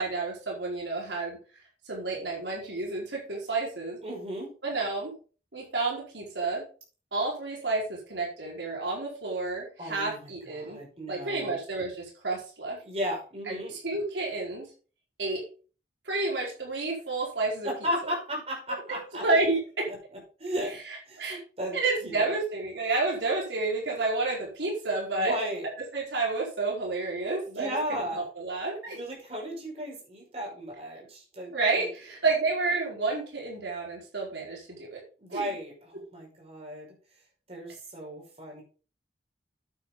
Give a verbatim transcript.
find out if someone, you know, had some late night munchies and took the slices. Mhm. But no, we found the pizza. All three slices connected. They were on the floor, Oh half my eaten. god, Like, pretty much no. there was just crust left. Yeah, And mhm. two kittens ate pretty much three full slices of pizza. Like It That's is cute. devastating. Like, I was devastated because I wanted the pizza, but at Right. the same time, it was so hilarious. I just couldn't Yeah. help but laugh. You're like, "How did you guys eat that much?" The Right? the Like, they were one kitten down and still managed to do it. Right. Oh my god. They're so funny.